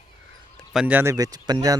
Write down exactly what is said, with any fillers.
ਪੰਜਾਂ ਦੇ ਵਿੱਚ ਪੰਜਾਂ